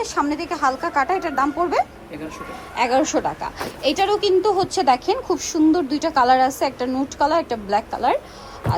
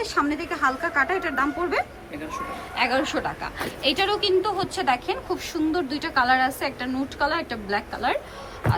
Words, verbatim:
সামনে থেকে হালকা কাটা, এটার দাম পড়বে এগারোশো টাকা। এটারও কিন্তু হচ্ছে দেখেন খুব সুন্দর দুইটা কালার আছে, একটা নুট কালার একটা ব্ল্যাক কালার।